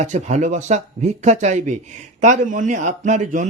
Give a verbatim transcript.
কাছে ভালোবাসা ভিক্ষা চাইবে। তার মনে আপনার জন্য